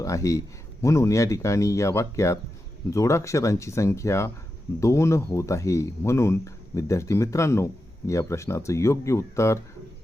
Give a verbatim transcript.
आहे, म्हणून या ठिकाणी या वाक्यात जोडाक्षरांची संख्या दोन होत आहे. म्हणून विद्यार्थी मित्रांनो, या प्रश्नाचं योग्य उत्तर